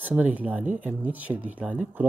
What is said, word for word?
sınır ihlali, emniyet şeridi ihlali, kural